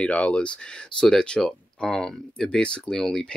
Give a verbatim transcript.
dollars so that you're um, you're basically only